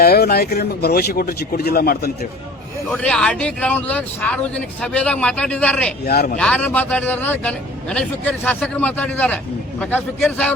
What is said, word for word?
ಯಾವ್ಯಾವ ನಾಯಕರು ನಿಮಗೆ ಭರವಸೆ ಕೊಟ್ಟರು ಚಿಕ್ಕೋಡಿ ಜಿಲ್ಲಾ ಮಾಡ್ತಾನಂತೇಳಿ? ನೋಡ್ರಿ, ಆರ್ ಡಿ ಗ್ರೌಂಡ್ ದಾಗ ಸಾರ್ವಜನಿಕ ಸಭೆದಾಗ ಮಾತಾಡಿದಾರೆ. ಯಾರು ಮಾತಾಡಿದಾರ? ಗಣೇಶ್ ಹುಕ್ಕೇರಿ ಶಾಸಕರು ಮಾತಾಡಿದಾರೆ. ಪ್ರಕಾಶ್ ಹುಕ್ಕೇರಿ ಸಾಹೇಬ್